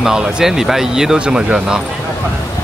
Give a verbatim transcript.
闹了，今天礼拜一都这么热闹。